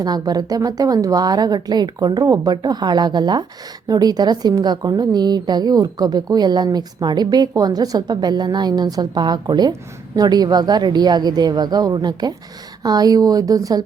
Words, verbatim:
ಚೆನ್ನಾಗಿ ಬರುತ್ತೆ ಮತ್ತು ಒಂದು ವಾರಗಟ್ಟಲೆ ಇಟ್ಕೊಂಡ್ರೂ ಒಬ್ಬಟ್ಟು ಹಾಳಾಗಲ್ಲ. ನೋಡಿ ಈ ಥರ ಸಿಮ್ಗೆ ಹಾಕ್ಕೊಂಡು ನೀಟಾಗಿ ಹುರ್ಕೋಬೇಕು. ಎಲ್ಲ ಮಿಕ್ಸ್ ಮಾಡಿ, ಬೇಕು ಅಂದರೆ ಸ್ವಲ್ಪ ಬೆಲ್ಲನ ಇನ್ನೊಂದು ಸ್ವಲ್ಪ ಹಾಕ್ಕೊಳ್ಳಿ. ನೋಡಿ ಇವಾಗ ರೆಡಿಯಾಗಿದೆ. ಇವಾಗ ಹೂರ್ಣಕ್ಕೆ ಇವು ಇದೊಂದು ಸ್ವಲ್ಪ